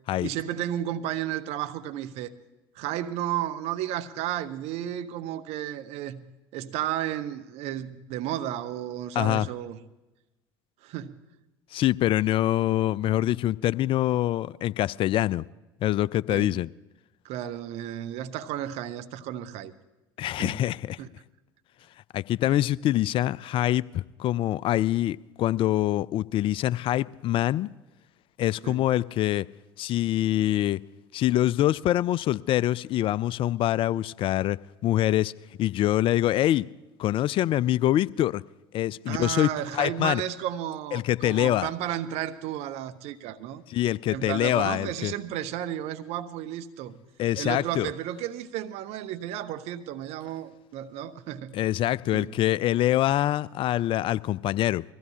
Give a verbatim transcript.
Hype. Y siempre tengo un compañero en el trabajo que me dice, hype no, no digas hype, di como que eh, está en, eh, de moda o ¿sabes? O... Sí, pero no, mejor dicho, un término en castellano, es lo que te dicen. Claro, eh, ya estás con el hype, ya estás con el hype. Aquí también se utiliza hype como ahí, cuando utilizan hype man, es como el que si, si los dos fuéramos solteros y vamos a un bar a buscar mujeres y yo le digo, hey, conoce a mi amigo Víctor. Es, ah, yo soy hype man, es como, el que te como eleva. Plan para entrar tú a las chicas, ¿no? Sí, el que en te plan, eleva. El que... Es empresario, es guapo y listo. Exacto. El otro hace, ¿pero qué dices, Manuel? Dice, ya, por cierto, me llamo... ¿No? Exacto, el que eleva al, al compañero.